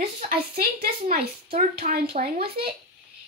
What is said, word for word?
This is, I think this is my third time playing with it.